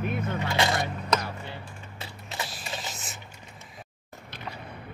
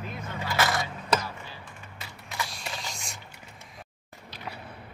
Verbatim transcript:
These are my friends, Falcon.